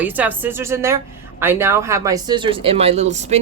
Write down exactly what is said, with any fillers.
I used to have scissors in there. I now have my scissors in my little spinny